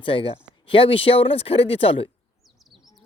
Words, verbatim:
आहे का ह्या विषयावरूनच खरेदी चालू आहे.